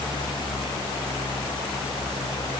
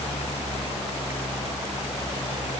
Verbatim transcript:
(no speech)